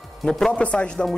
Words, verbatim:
No próprio site da